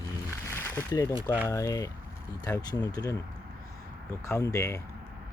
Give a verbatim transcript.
이 코틸레돈과의 이 다육식물들은 요 가운데